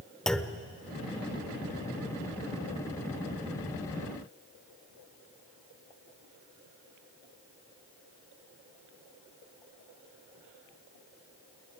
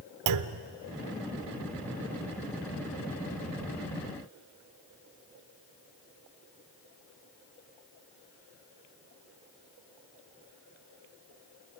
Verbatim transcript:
(no speech)